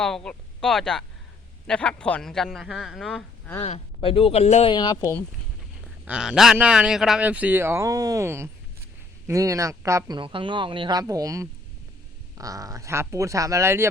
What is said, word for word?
ก็จะได้พักผ่อนกันนะฮะเนาะอ่าไปดูกันเลยนะครับผมอ่าด้านหน้านี่ครับ เอฟ ซี อ๋อนี่นะครับหนูข้างนอกนี่ครับผมอ่าฉาบปูนฉาบอะไรเรียบ